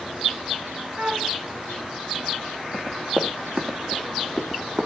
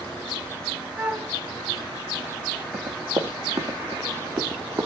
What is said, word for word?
(no speech)